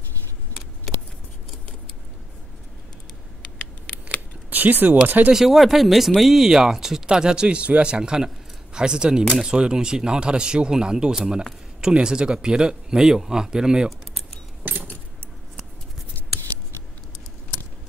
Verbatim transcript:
其实我猜这些外配没什么意义啊，最大家最主要想看的还是这里面的所有东西，然后它的修护难度什么的，重点是这个，别的没有啊，别的没有。